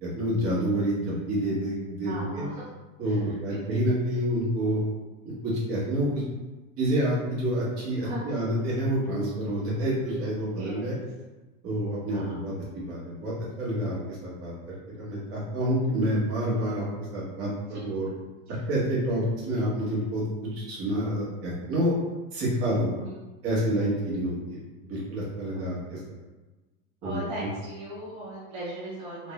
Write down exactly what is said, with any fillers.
कहते हैं ना वो जादू वाली जप्पी दे दे दे देंगे, हाँ। तो शायद जी। कहीं न कहीं उनको कुछ कहते हैं ना वो कुछ चीज़ें आपकी जो अच्छी अच्छी आदतें हैं वो ट्रांसफ़र हो जाए तो शायद वो बदल जाए। यस। तो अपने आप में हाँ। बहुत अच्छी बात है। बहुत अच्छा लगा आपके साथ बात करके ना, मैं चाहता हूँ कि मैं बार-बार आपके साथ बात करूँ और अच्छे-अच्छे टॉपिक्स में आप मुझे बहुत कुछ सुना अ, कहते हैं ना वो सिखा दो, हुँ, कैसे लाइफ़ जीनी होती है। बिल्कुल अच्छा लगा आपके साथ। तो और थैंक थैंक्स टू यू, और प्लेज़र इज़ ऑल माइन।